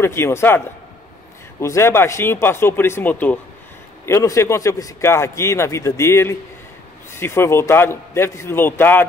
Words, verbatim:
Por aqui, moçada, o Zé Baixinho passou por esse motor. Eu não sei o que aconteceu com esse carro aqui na vida dele. Se foi voltado, deve ter sido voltado.